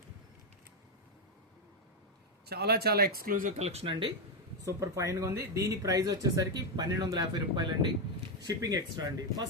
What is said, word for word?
చాలా చాలా exclusive collection అండి, సూపర్ ఫైన్గా ఉంది. దీని ప్రైస్ వచ్చేసరికి పన్నెండు వందల యాభై రూపాయలు అండి, షిప్పింగ్ ఎక్స్ట్రా అండి. ఫస్ట్